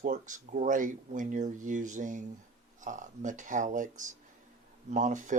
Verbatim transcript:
Works great when you're using uh, metallics, monofilament.